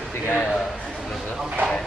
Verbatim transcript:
Sige, uh,